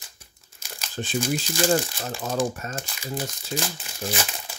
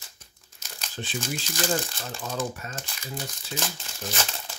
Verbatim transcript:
So should we should get a, an auto patch in this too? So